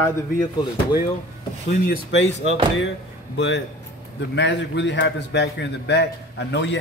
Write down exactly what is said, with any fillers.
the vehicle as well. Plenty of space up there, but the magic really happens back here in the back. I know you